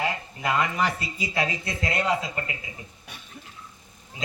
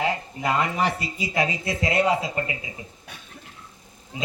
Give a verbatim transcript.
இந்த ஆன்மா சிக்கி தவித்து சிறைவாசப்பட்டு இருக்குது.